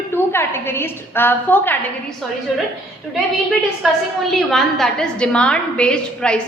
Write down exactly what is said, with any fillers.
two categories, uh, four categories, sorry children. Today we will be discussing only one, that is demand based pricing.